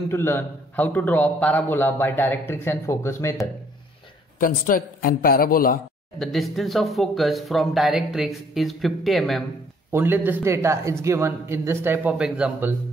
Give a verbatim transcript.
to learn how to draw parabola by directrix and focus method. Construct an parabola. The distance of focus from directrix is fifty millimeters. Only this data is given in this type of example.